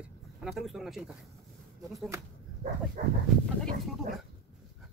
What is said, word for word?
А на вторую сторону вообще никак. В одну сторону. Отдавить неудобно.